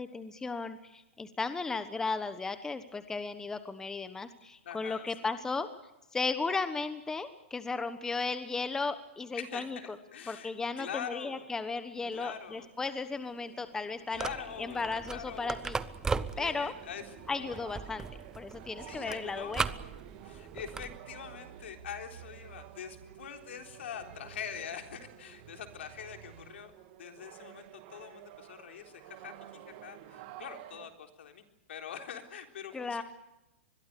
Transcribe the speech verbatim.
de tensión, estando en las gradas, ya que después que habían ido a comer y demás, con lo Ajá, que sí. pasó, seguramente que se rompió el hielo y se hizo añicos, porque ya no tendría Claro, que haber hielo claro. después de ese momento, tal vez tan Claro, embarazoso para ti, pero a es ayudó bastante, por eso tienes que ver el lado bueno. exacto. Efectivamente, a eso iba. Después de esa tragedia, de esa tragedia que ocurrió, desde ese momento todo el mundo empezó a reírse, jaja, jiji, jaja. Claro, todo a costa de mí, pero pero Claro. funcionó.